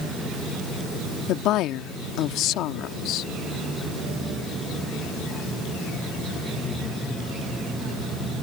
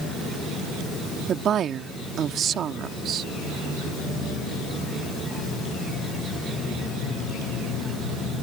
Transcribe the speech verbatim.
the buyer of sorrows.